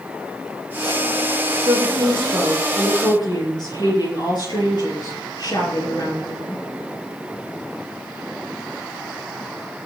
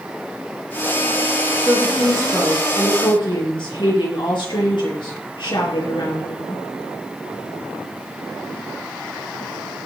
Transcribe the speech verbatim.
The wind spoke, and the Colchians, hating all strangers, shouted around them.